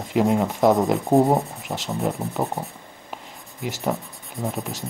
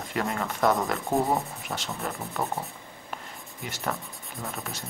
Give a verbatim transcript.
Bien alzado del cubo, vamos a sombrearlo un poco, y esta es la representación.